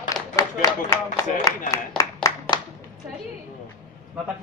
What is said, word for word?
Celý ne. Celý? No tak